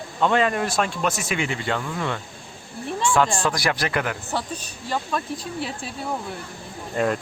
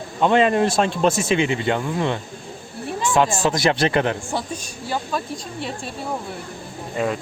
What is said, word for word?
Ama yani öyle sanki basit seviyede biliyor, anladın mı? Yine Sat, de. Satış yapacak kadar. Satış yapmak için yeterli oluyor demek ki. Evet.